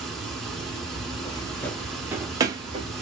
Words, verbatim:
Yep.